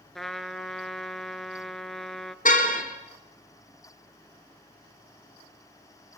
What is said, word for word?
(no speech)